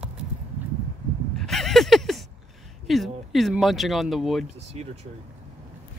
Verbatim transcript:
he's, oh. he's munching on the wood. It's a cedar tree.